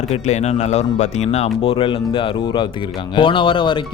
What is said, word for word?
மார்க்கெட்டில் என்ன நிலவரம்னு பார்த்தீங்கன்னா ஐம்பது ரூபாயிலேருந்து அறுபது ரூபா விற்றுக்கிருக்காங்க. போன வாரம் வரைக்கும்